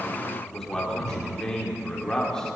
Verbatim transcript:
was one of the main routes